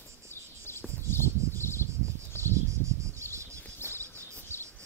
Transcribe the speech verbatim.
(no speech)